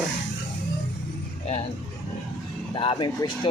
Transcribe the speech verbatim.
Ayan. Daming pwesto